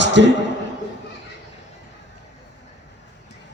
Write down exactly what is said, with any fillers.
আসছে